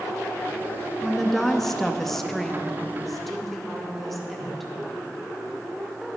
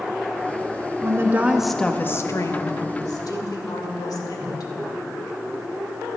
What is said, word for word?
When the dye stuff is strained, steam bubbles into it.